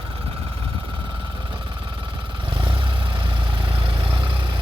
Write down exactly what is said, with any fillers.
(no speech)